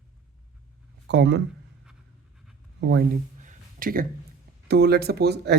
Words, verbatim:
Common winding, ठीक है। तो लेट्स सपोज